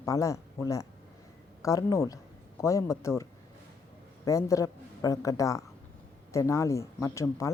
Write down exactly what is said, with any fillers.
பல உல. கர்னூல், கோயம்புத்தூர், வேந்திரபகடா, தெனாலி மற்றும் பல